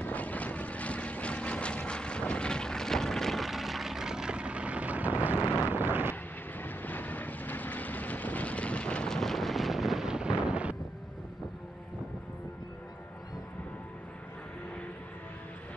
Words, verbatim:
(no speech)